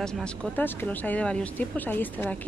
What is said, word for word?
Las mascotas, que los hay de varios tipos. Ahí está de aquí.